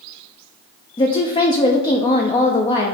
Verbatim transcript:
The two friends were looking on all the while.